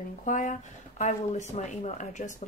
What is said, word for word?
inquire. I will list my email address